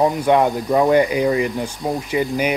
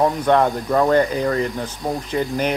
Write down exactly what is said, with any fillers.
Ponds are the grow out area and the small shed and air